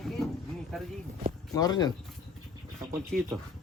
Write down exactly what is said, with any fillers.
Ini, karjin. Ngarin yan. Sa Conchito.